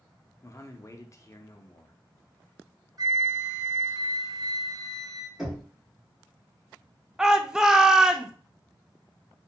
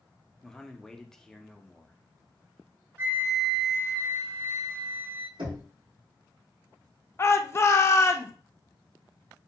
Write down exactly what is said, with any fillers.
Muhammad waited to hear no more.